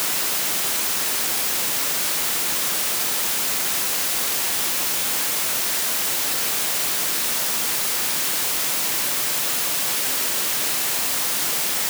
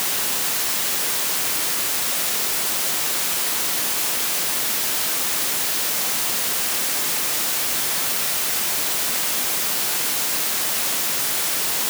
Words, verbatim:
(no speech)